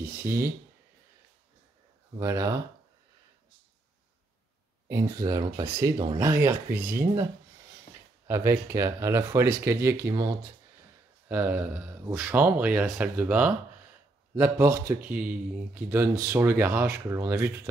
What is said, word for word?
ici. Voilà. Et nous allons passer dans l'arrière-cuisine avec à la fois l'escalier qui monte euh, aux chambres et à la salle de bain, la porte qui, qui donne sur le garage que l'on a vu tout à l'heure.